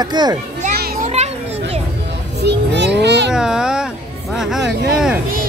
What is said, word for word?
Ke? Yang murah nih. Murah, mahalnya.